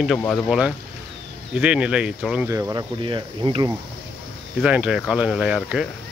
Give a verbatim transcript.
மீண்டும் அதுபோல் இதே நிலை தொடர்ந்து வரக்கூடிய இன்றும் இதுதான் இன்றைய காலநிலையாக இருக்குது.